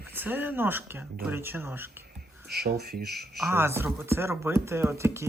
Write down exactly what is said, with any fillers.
Це ножки, да. Курячі ножки. Shellfish. А, зроб... це робити от такі